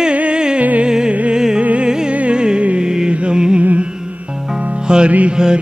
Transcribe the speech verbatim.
हम हरिहर